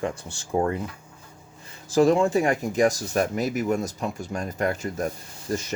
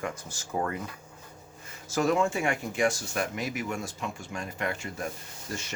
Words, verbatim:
got some scoring. So the only thing I can guess is that maybe when this pump was manufactured, that this